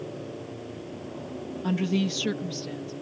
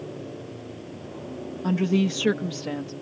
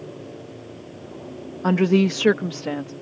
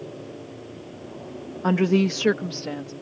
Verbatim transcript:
Under these circumstances,